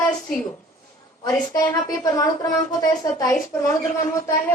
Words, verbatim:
स्त्रियों, और इसका यहाँ पे परमाणु क्रमांक होता है सत्ताईस, परमाणु द्रव्यमान होता है